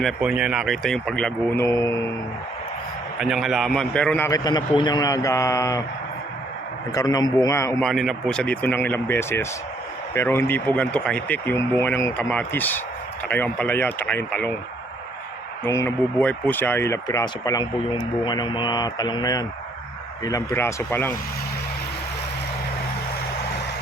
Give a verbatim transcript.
Na po niya nakita yung paglago nung kanyang halaman, pero nakita na po niyang nag, uh, nagkaroon ng bunga. Umani na po sa dito ng ilang beses, pero hindi po ganito kahitik yung bunga ng kamatis, tsaka yung ampalaya, tsaka yung talong. Nung nabubuhay po siya, ilang piraso pa lang po yung bunga ng mga talong na yan, ilang piraso pa lang.